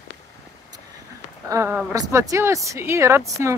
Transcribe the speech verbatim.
расплатилась и радостно